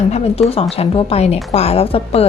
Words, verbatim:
ถ้าเป็นตู้สองชั้นทั่วไปเนี่ยกว่าเราจะเปิด